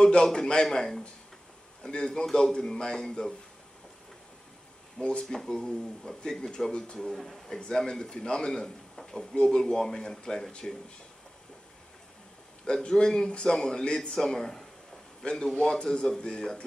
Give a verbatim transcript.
No doubt in my mind, and there is no doubt in the mind of most people who have taken the trouble to examine the phenomenon of global warming and climate change, that during summer, late summer, when the waters of the Atlantic